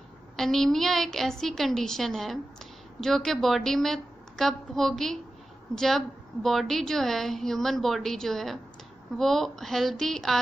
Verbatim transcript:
anaemia एक ऐसी condition है जो कि बॉडी में कब होगी, जब बॉडी जो है, ह्यूमन बॉडी जो है वो हेल्दी